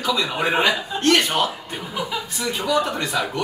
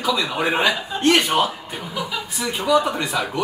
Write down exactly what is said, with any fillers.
噛むよな俺のねいいでしょって普通に曲終わった後にさ